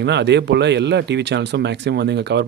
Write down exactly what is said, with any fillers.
அதே போல் எல்லா TV சேனல்ஸும் maximum வந்து இங்கே கவர்